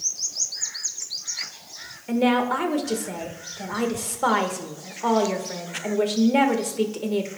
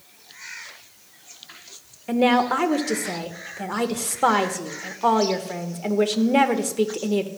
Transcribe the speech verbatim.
And now I wish to say that I despise you and all your friends, and wish never to speak to any of